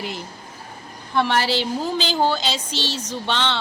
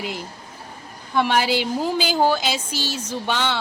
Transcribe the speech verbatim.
हमारे मुंह में हो ऐसी जुबान।